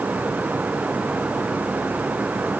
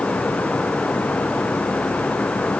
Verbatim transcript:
(no speech)